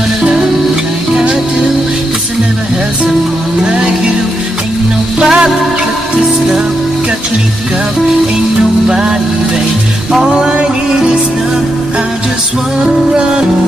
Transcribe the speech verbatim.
wanna love you like I do, 'cause I never had someone like you. Ain't nobody but this love, got you need love. Ain't nobody, babe. All I need is love. I just wanna run